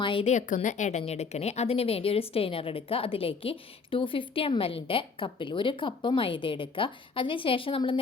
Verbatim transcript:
മൈദയൊക്കെ ഒന്ന് ഇടഞ്ഞെടുക്കണേ. അതിന് വേണ്ടി ഒരു സ്റ്റെയിനർ എടുക്കുക. അതിലേക്ക് ടു ഫിഫ്റ്റി എം എല്ലിൻ്റെ കപ്പിൽ ഒരു കപ്പ് മൈദ എടുക്കുക. അതിനുശേഷം നമ്മൾ